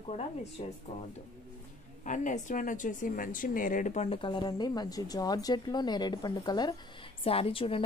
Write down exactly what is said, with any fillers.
కూడా మిస్ చేసుకోవద్దు. And next one వచ్చేసి మంచి నేరేడు పండు కలర్ అండి, మంచి జార్జెట్లో నేరేడు పండు కలర్ శారీ చూడండి.